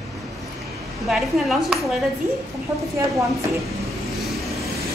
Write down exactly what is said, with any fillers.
يبقى عرفنا اللانش الصغيره دي هنحط فيها البوانتيه.